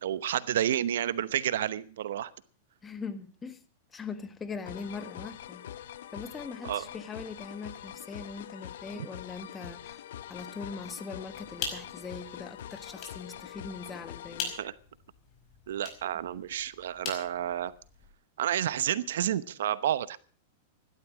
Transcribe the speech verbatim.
لو حد ضايقني يعني بنفجر عليه مره واحده. أو تنفجر عليه مرة واحدة. طب مثلا محدش اه بيحاول يدعمك نفسيا وانت متضايق، ولا انت على طول مع السوبر ماركت اللي تحت زي كده اكتر شخص مستفيد من زعلك دايما؟ لا انا مش انا انا اذا حزنت حزنت فبقعد